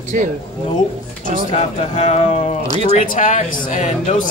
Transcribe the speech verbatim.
Two. Nope. Just have to have three attacks and no